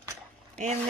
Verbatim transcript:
And